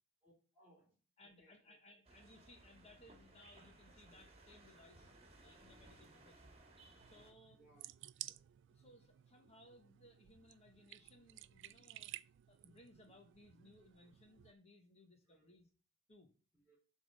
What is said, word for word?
and and, and and and you see, and that is now you can see that same device uh, in the medical profession. So so s- somehow the human imagination, you know, uh, brings about these new inventions and these new discoveries too.